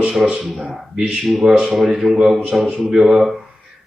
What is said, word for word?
살았습니다. 미신과 사마리즘과 우상 숭배와